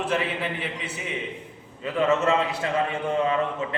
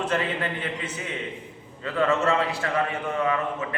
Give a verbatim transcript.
జరిగిందని చెప్పేసి ఏదో రఘురామకృష్ణ గారు ఏదో ఆ రోజు కొట్టారు.